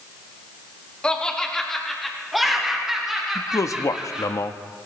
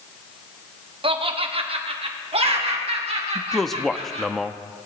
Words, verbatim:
Plus what, Lamont?